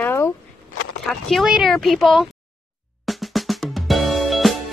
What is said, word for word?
Talk to you later, people.